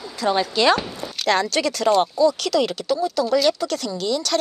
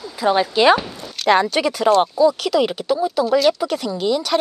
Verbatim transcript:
들어갈게요. 네, 안쪽에 들어왔고 키도 이렇게 동글동글 예쁘게 생긴 차량